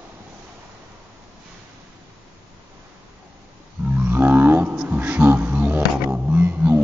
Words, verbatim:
الهيئات الشافية عربية